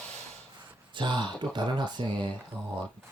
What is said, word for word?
자, 또 다른 학생의 어,